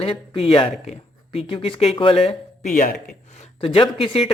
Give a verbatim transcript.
है P R के, P Q किसके इक्वल है, पी आर के। तो जब किसी